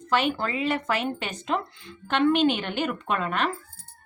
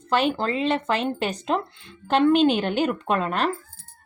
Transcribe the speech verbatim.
Fine ಒಳ್ಳೆ fine paste ಕಮ್ಮಿ ನೀರಲ್ಲಿ ರುಬ್ಕೊಳ್ಳೋಣ.